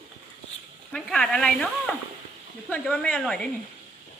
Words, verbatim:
มันขาดอะไรเนาะเดี๋ยวเพื่อนจะว่าไม่อร่อยได้นี่